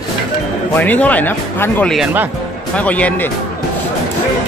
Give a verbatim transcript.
หอยนี่เท่าไหร่นะพันกว่าเหรียญป่ะพันกว่าเยนดิ